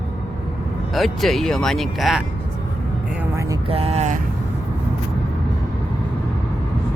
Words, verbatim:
어쩌이요 마니까 이요 마니까